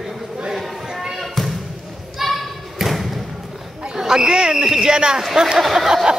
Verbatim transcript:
Again, Jenna.